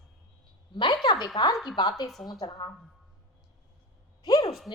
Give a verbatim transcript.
मैं क्या बेकार की बातें सोच रहा हूँ। फिर उसने